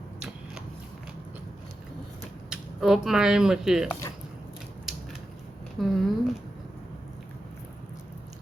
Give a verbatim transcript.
อบไหมเมื่อกี้อืม